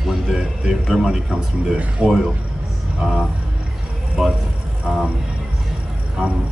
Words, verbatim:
when the, the, their money comes from the oil. Uh, but um, I'm